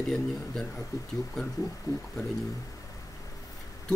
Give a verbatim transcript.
kejadiannya dan aku tiupkan ruhku kepadanya.